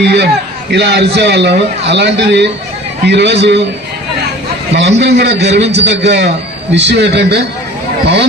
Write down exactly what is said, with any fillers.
ఇలా అరిచేవాళ్ళం. అలాంటిది ఈరోజు మనందరం కూడా గర్వించదగ్గ విషయం ఏంటంటే పవన్